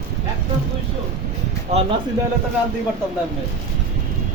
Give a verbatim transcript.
Hector Bushu. Oh, nasi dala tangal di bertandang.